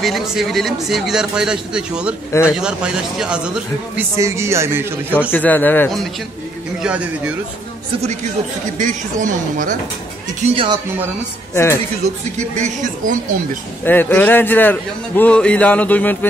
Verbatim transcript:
Sevelim, sevilelim, sevgiler paylaştıkça çoğalır, evet. Acılar paylaştıkça azalır. Biz sevgiyi yaymaya çalışıyoruz. Çok güzel, evet. Onun için mücadele ediyoruz. sıfır iki yüz otuz iki beş yüz on on numara. İkinci hat numaramız evet. sıfır iki yüz otuz iki beş yüz on on bir. Evet, öğrenciler bu ilanı duymayı unutmayın.